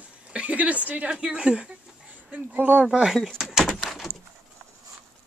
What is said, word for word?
Are you gonna stay down here with her? Hold on, bye.